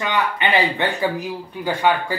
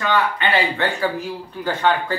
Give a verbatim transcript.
and I welcome you to the Sharp Career.